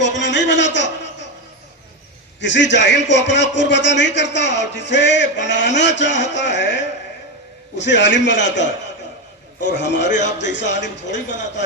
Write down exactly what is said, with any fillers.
अपना नहीं बनाता, किसी जाहिल को अपना कुर्ब अता नहीं करता, और जिसे बनाना चाहता है उसे आलिम बनाता है, और हमारे आप जैसा आलिम थोड़ी बनाता है।